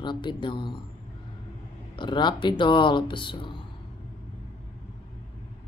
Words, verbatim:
Rapidão. Rapidola, pessoal.